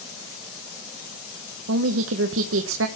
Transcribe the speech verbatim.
Only he could repeat the experiment.